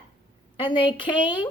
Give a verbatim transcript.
And they came